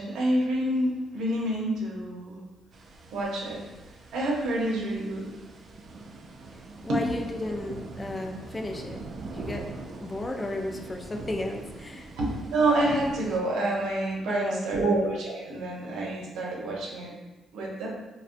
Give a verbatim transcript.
I really, really mean to watch it. I have heard it's really good. Why you didn't uh, finish it? Did you get bored or it was for something else? No, I had to go. Uh, my parents started watching it, and then I started watching it with them.